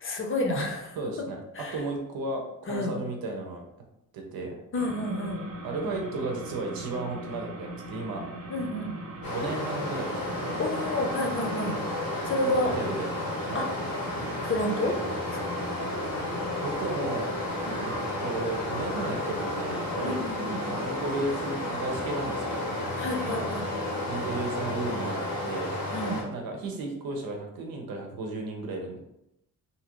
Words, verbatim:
すごいな。そうですね。あともう一個はコンサルうん。みたいなのをやってて、うんうんうん。アルバイトが実は一番本当長くやってて、今うんうん。ごねんはんぐらいですかね。おお、はいはいはい。それホテは、ルで。あ、フロントですか？フロントも、もう俺ごねんかんやってるんで、あうんうんれ、うん。本当に普通に片付けなんですけど、はいはいはい。エンドユーザールームがあって、うん。なんか非正規雇用者がひゃくにんからひゃくごじゅうにんぐらいいる